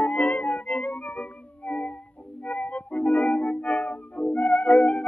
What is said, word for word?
(no speech)